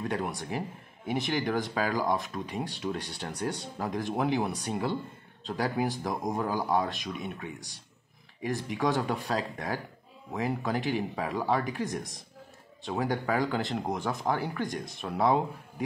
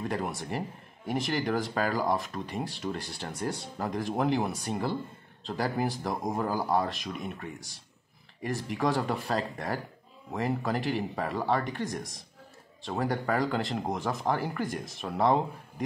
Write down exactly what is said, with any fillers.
that once again. Initially there is parallel of two things, two resistances. Now there is only one single, so that means the overall R should increase. It is because of the fact that when connected in parallel, R decreases. So when that parallel connection goes off, R increases. So now